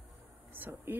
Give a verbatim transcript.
So